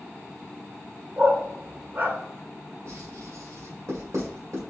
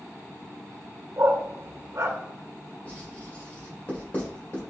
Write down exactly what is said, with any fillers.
(no speech)